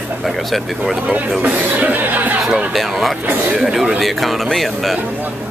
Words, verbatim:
Like I said before, the boat building is uh, slowed down a lot due to the economy, and uh,